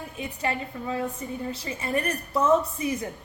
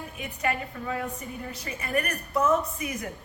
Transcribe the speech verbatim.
It's Tanya from Royal City Nursery, and it is bulb season.